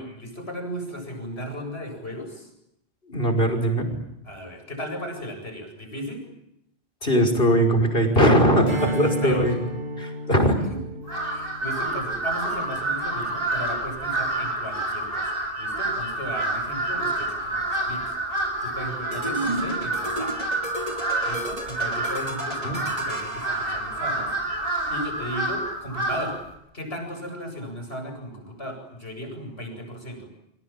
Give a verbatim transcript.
¿Listo para nuestra segunda ronda de juegos? No, ver, dime. A ver, ¿qué tal te pareció el anterior? ¿Difícil? Sí, estuvo bien complicadito. Estuvo bien. Listo, entonces vamos a hacer más o menos lo mismo, pero ahora puedes pensar en cualquier cosa. ¿Listo? Vamos a dar un ejemplo de este chico. Entonces, por ejemplo, yo te dice en el examen. ¿Listo? Entonces, yo te digo y yo te digo computador. ¿Qué tanto se relaciona una sábana con un computador? Yo diría como un veinte por ciento.